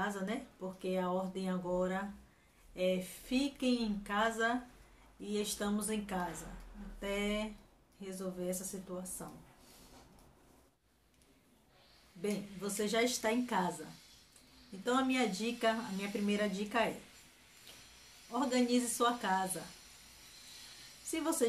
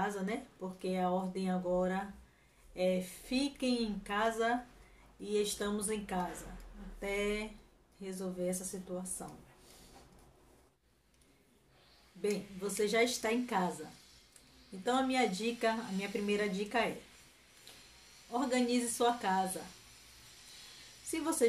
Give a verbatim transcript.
casa, né? Porque a ordem agora é fiquem em casa e estamos em casa até resolver essa situação. Bem, você já está em casa. Então a minha dica, a minha primeira dica é: organize sua casa. Se você